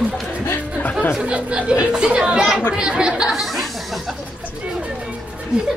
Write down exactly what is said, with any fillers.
진짜